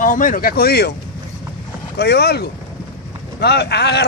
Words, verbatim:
Más o menos, ¿qué has cogido? ¿Cogido algo? No, agarra.